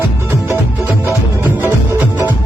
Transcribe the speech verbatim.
(no speech)